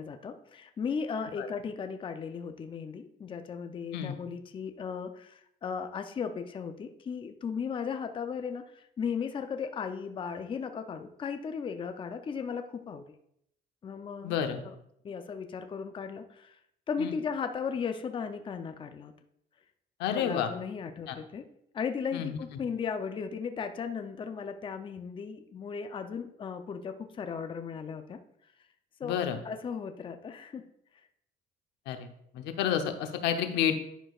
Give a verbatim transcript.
जातं. मी अ, एका बरं. ठिकाणी काढलेली होती मेहंदी, ज्याच्यामध्ये त्या हं. मुलीची अ, अ, अशी अपेक्षा होती, की तुम्ही माझ्या हातावर आहे ना, नेहमीसारखं ते आई-बाळ हे नका काढू. काहीतरी वेगळं काढा, की जे मला खूप आवडेल. अ, मग अ, बरं. मी असा विचार करून काढलं. तर मी तिच्या हं. हातावर यशोदा आणि कान्हा काढला होता. अरे मला वाह! अजूनही हं. आठवतंय ते आणि तिलाही हं, ती हं, खूप हं. मेहंदी आवडली होती आणि त्याच्यानंतर मला त्या मेहंदीमुळे अजून अ, पुढच्या खूप साऱ्या ऑर्डर मिळाल्या होत्या. सो बरं. असं होत राहतं. अरे, म्हणजे खरंच असं असं काहीतरी क्रिएट